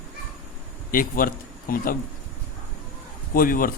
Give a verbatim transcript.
एक वर्थ का मतलब कोई भी वर्थ